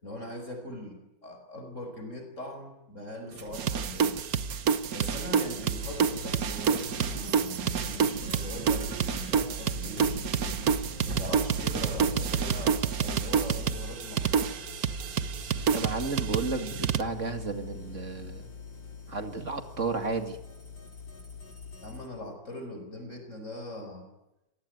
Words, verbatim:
لو انا عايز اكل اكبر كميه طعم باقل سعرات حراريه. بس انا يعني بفضل يا معلم، بقولك بتتباع جاهزة من ال عند العطار عادي. يا عم انا العطار اللي قدام بيتنا ده